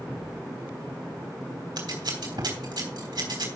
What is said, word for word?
(no speech)